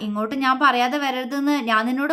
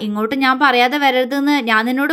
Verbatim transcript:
ഇങ്ങോട്ട് ഞാൻ പറയാതെ വരരുതെന്ന് ഞാൻ നിന്നോട്